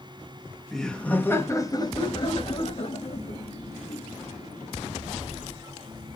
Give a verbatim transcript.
Iya.